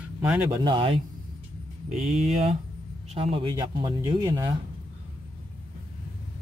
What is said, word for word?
Máy này bệnh rồi. Bị sao mà bị dập mình dữ vậy nè.